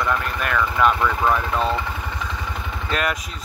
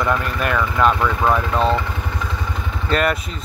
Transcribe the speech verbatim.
But I mean, they are not very bright at all. Yeah, she's